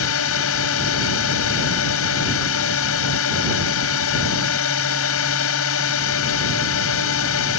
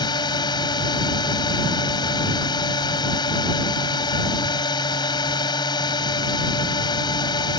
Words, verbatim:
(no speech)